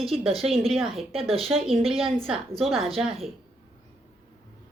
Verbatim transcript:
जी दश इंद्रिय आहेत त्या दश इंद्रियांचा जो राजा आहे